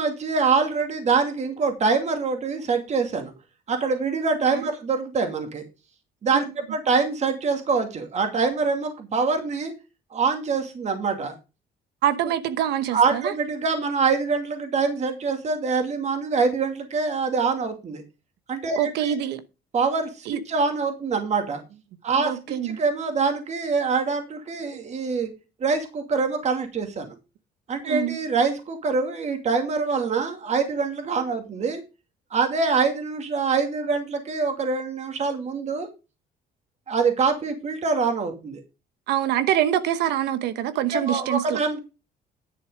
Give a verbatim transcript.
వచ్చి ఆల్రెడీ దానికి ఇంకో టైమర్ ఒకటి సెట్ చేశాను. అక్కడ విడిగా టైమర్లు దొరుకుతాయి మనకి. దానికేమో టైం సెట్ చేసుకోవచ్చు. ఆ టైమర్ ఏమో పవర్‌ని ఆన్ చేస్తుందనమాట. ఆటోమేటిక్‌గా ఆన్ చేస్తదా? ఆటోమేటిక్‌గా మనం ఐదు గంటలకి టైం సెట్ చేస్తే అది ఎర్లీ మార్నింగ్ ఐదు గంటలకే అది ఆన్ అవుతుంది. అంటే ఓకే. ఇది పవర్ ఇ స్విచ్ ఆన్ అవుతుందనమాట. ఆ ఓకే. స్విచ్‌కేమో దానికి అడాప్టర్‌కి ఈ రైస్ కుక్కర్ ఏమో కనెక్ట్ చేశాను. అంటే హ్మ్. ఏంటి రైస్ కుక్కరు ఈ టైమర్ వలన ఐదు గంటలకు ఆన్ అవుతుంది. అదే ఐదు నిమిషా ఐదు గంటలకి ఒక రెండు నిమిషాల ముందు అది కాఫీ ఫిల్టర్ ఆన్ అవుతుంది. అవును. అంటే రెండు ఒకేసారి ఆన్ అవుతాయి కదా! కొంచెం ఏమో డిస్టెన్స్‌లో. ఒకదాని